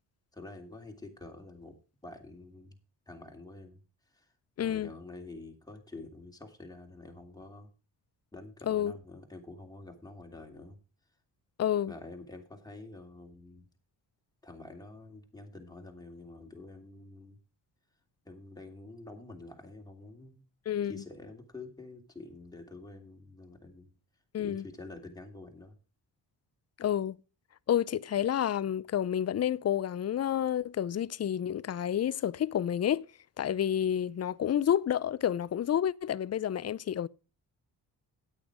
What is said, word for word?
Thật ra em có hay chơi cờ với lại một bạn thằng bạn của em. Nhưng mà Ừm. dạo gần đây thì có chuyện bị sốc xảy ra nên là em hông có đánh cờ với nó Ừ. nữa, em cũng hông có gặp nó ngoài đời nữa. Ừ. Và em em có thấy, ờ, thằng bạn đó nhắn tin hỏi thăm em nhưng mà, kiểu, em em đang muốn đóng mình lại, em hông muốn chia Ừm. sẻ bất cứ cái chuyện đời tư của em nên là em vẫn chưa Ừm. trả lời tin nhắn của bạn đó. Ừ. Ừ, chị thấy là, kiểu, mình vẫn nên cố gắng, ơ, kiểu, duy trì những cái sở thích của mình ấy, tại vì nó cũng giúp đỡ kiểu, nó cũng giúp ấy, tại vì bây giờ mà em chỉ ở